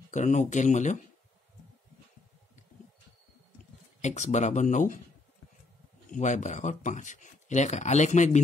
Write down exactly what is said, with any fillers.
કરનો ઉકેલ મળ્યો x બરાબર નવ y બરાબર પાંચ. એટલે આલેખમાં એક